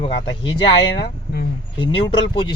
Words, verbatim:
बघा आता हे जे आहे ना, हे न्यूट्रल पोझिशन